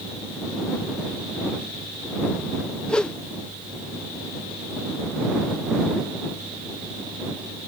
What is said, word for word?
(no speech)